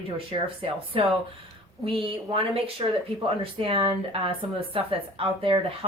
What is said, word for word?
do a sheriff's sale. So we want to make sure that people understand uh, some of the stuff that's out there to help